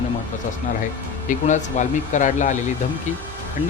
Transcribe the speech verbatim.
महत्त्वाचं असणार आहे. एकूणच वाल्मिक कराडला आलेली धमकी खंड